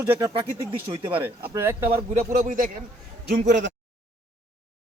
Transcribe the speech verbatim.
একটা প্রাকৃতিক দৃশ্য হইতে পারে। আপনারা একটা বার ঘুরে পুরোপুরি দেখেন, জুম করে দেখেন।